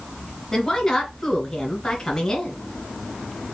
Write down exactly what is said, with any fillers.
Then why not fool him by coming in?